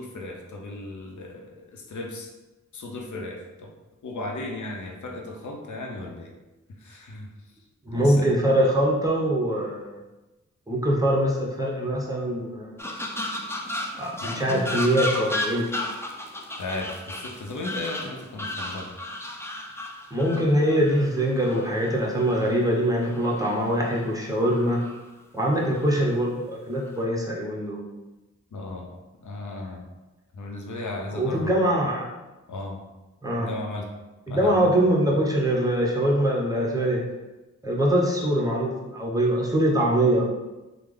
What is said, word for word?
الفراخ، طب الستريبس صدور فراخ، طب وبعدين يعني فرقة الخلطة يعني ولا ايه؟ بس ممكن فرق خلطة و- وممكن فرق مثلا فرق مثلا آه، مش عارف كميات برضه يمكن. مش عارف، بس انت طب انت ايه رأيك انت كمشاهدة؟ ممكن هي دي الزنجر والحاجات الأسامي الغريبة دي، مع إن كلها طعمها واحد، والشاورما. وعندك الكشري برضه أكلات كويسة اليومين دول. اه اه، انا بالنسبة لي عايز وفي اجرب. الجامعة اه، آه الجامعة مالها؟ في الجامعة على مالها؟ طول ما بناكلش غير شاورما ال- اسمها إيه؟ البطاطس السوري معروف، أو بيبقى سوري طعمية.